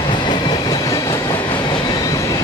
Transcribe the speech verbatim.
(no speech)